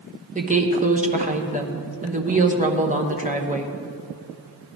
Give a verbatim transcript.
The gate closed behind them, and the wheels rumbled on the driveway.